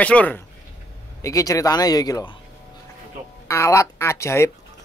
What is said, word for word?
Wes lur, iki ceritane ya iki lho. Alat ajaib